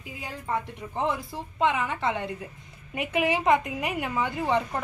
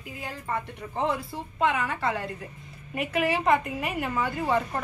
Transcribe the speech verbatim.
Material பார்த்துட்டு இருக்கோம். ஒரு சூப்பரான கலர் இது. நெக்லையும் பார்த்தீங்கன்னா இந்த மாதிரி ஒர்க்கோட